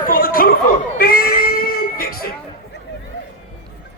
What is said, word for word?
For the colorful Big Vixen.